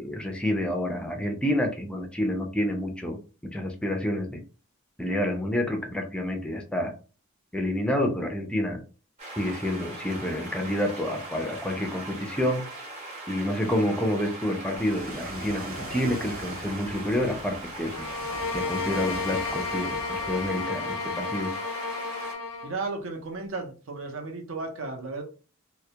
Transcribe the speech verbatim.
recibe ahora Argentina, que bueno, Chile no tiene mucho, muchas aspiraciones de, de llegar al Mundial, creo que prácticamente ya está eliminado, pero Argentina sigue siendo siempre el candidato a, cual, a cualquier competición. Y no sé cómo, cómo ves tú el partido de la Argentina contra Chile, creo que va a ser muy superior, aparte que es ya considerado un clásico aquí en Sudamérica este partido. Mira lo que me comentan sobre Ramirito Vaca, la verdad,